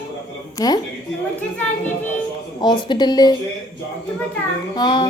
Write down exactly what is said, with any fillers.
ഏ ഹോസ്പിറ്റലില് ആ